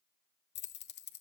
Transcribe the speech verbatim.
(no speech)